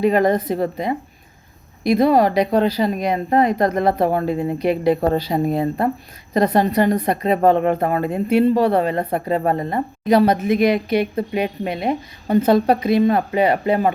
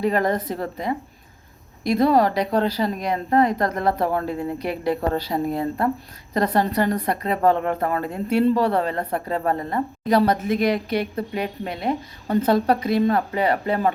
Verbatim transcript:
ಅಂಗಡಿಗಳಲ್ಲಿ ಸಿಗುತ್ತೆ. ಇದು ಡೆಕೋರೇಷನ್ಗೆ ಅಂತ ಈ ಥರದ್ದೆಲ್ಲ ತೊಗೊಂಡಿದ್ದೀನಿ, ಕೇಕ್ ಡೆಕೋರೇಷನ್ಗೆ ಅಂತ. ಈ ಥರ ಸಣ್ಣ ಸಣ್ಣ ಸಕ್ಕರೆ ಬಾಲ್ಗಳು ತೊಗೊಂಡಿದ್ದೀನಿ. ತಿನ್ಬೋದು ಅವೆಲ್ಲ ಸಕ್ಕರೆ ಬಾಲೆಲ್ಲ. ಈಗ ಮೊದಲಿಗೆ ಕೇಕ್ದು ಪ್ಲೇಟ್ ಮೇಲೆ ಒಂದು ಸ್ವಲ್ಪ ಕ್ರೀಮ್ನ ಅಪ್ಲೈ ಅಪ್ಲೈ ಮಾಡಿ